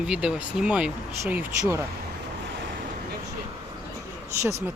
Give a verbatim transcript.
Відео знімаю, що і вчора. Зараз ми